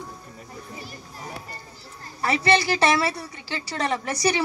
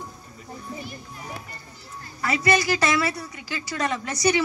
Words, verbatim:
IPL కి time అయితే cricket చూడాలి. బ్లెస్సీ